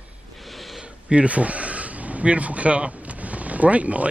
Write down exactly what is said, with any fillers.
Beautiful, beautiful car, great mileage.